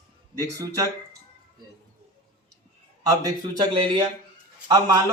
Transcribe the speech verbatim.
दिक्सूचक, अब दिक्सूचक ले लिया। अब मान लो